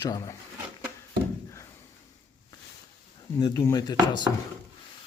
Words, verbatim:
Шана. Не думайте часом,